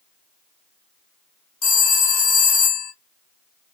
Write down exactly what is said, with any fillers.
(no speech)